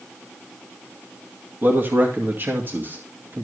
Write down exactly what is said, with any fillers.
Let us reckon the chances.